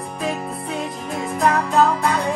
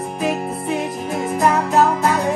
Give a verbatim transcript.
Big decision and it stopped all my